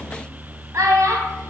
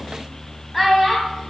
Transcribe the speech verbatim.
Ayah,